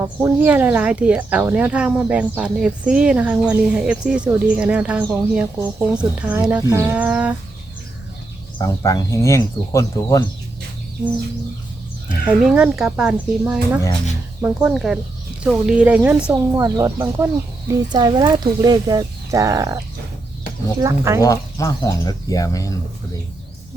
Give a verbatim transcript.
ขอบคุณเฮียหลายๆที่เอาแนวทางมาแบ่งปัน เอฟ ซี นะคะวันนี้ให้ เอฟ ซี โชคดีกับแนวทางของเฮียโกโค้งสุดท้ายนะคะปังๆแห้งๆทุกคนทุกคนให้มีเงินกลับบ้านปีใหม่เนาะบางคนก็โชคดีได้เงินทรงงวดรถบางคนดีใจเวลาถูกเลขจะจะรักไอ้มาห่วงกับเกียร์ไหมหนูก็เลย